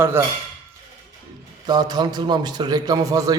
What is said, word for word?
Daha tanıtılmamıştır. Reklamı fazla